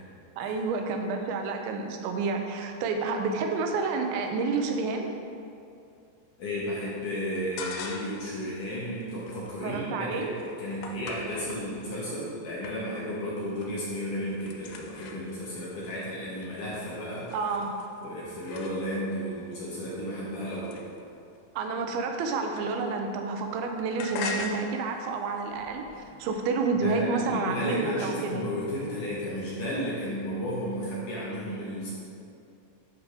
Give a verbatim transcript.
ايوه كان بشع، لا كان مش طبيعي. طيب ه- بتحب مثلا آه، نيلي وشريهان؟ آه، بحب آه، نيلي وشريهان. ف- اتفرجت فكريني عليه. كانت كانت ايه احداث المسلسل، لان انا بحب برضو دنيا سمير غانم جدا وبحب المسلسلات بتاعتها القديمه، لهفه بقى اه وفي لالا لاند والمسلسلات دي بحبها قوي. انا ما اتفرجتش على في لا لاند. طب هفكرك بنيلي وشريهان، انت اكيد عارفه او على الاقل شفت له فيديوهات انا مثلا على غالبا الفيسبوك او شفته كده. مرتين ثلاثه، مش ده اللي كان باباهم مخبي عنهم